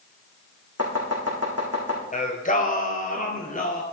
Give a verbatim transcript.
God Allah.